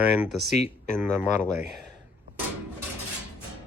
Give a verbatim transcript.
And the seat in the Model A.